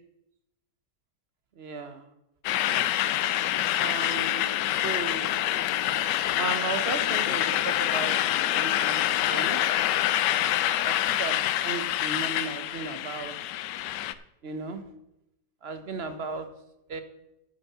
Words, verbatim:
Iya. Um, I was actually going to talk about something that has been about, you know, has been about